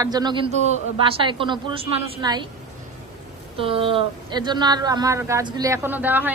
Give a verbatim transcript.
তার জন্য কিন্তু বাসায় কোনো পুরুষ মানুষ নাই, তো এর জন্য আর আমার গাছগুলি এখনো দেওয়া হয়।